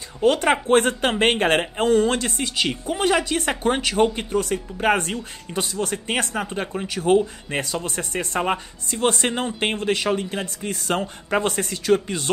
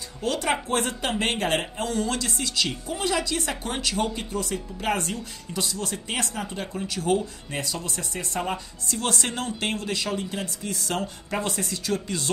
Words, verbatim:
Outra coisa também, galera, é onde assistir. Como eu já disse, a Crunchyroll que trouxe ele pro Brasil. Então se você tem assinatura da Crunchyroll, né, é só você acessar lá. Se você não tem, eu vou deixar o link na descrição para você assistir o episódio